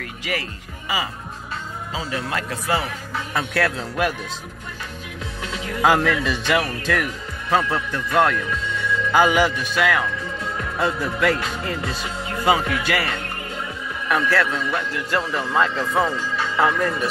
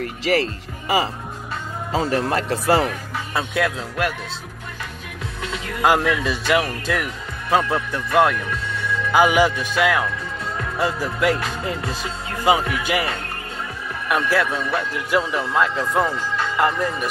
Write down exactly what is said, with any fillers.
J, uh, on the microphone, I'm Kevin Weathers. I'm in the zone too, pump up the volume. I love the sound of the bass in this funky jam. I'm Kevin Weathers on the microphone, I'm in the